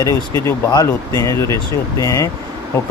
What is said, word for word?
अरे उसके जो बाल होते हैं, जो रेशे होते हैं, वो